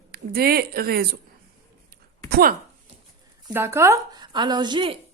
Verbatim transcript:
des réseaux. Point. D'accord? Alors, j'ai